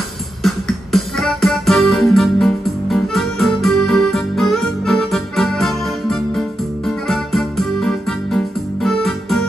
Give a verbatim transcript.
(no speech)